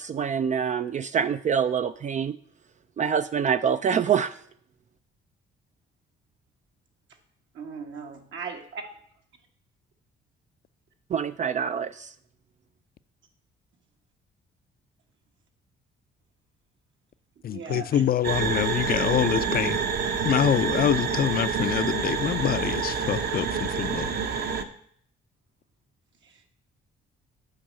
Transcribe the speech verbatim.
when um, you're starting to feel a little pain. My husband and I both have one. Oh, no. I... twenty-five dollars. You yeah. play football long enough, you got all this pain. My whole, I was just telling my friend the other day, my body is fucked up from football.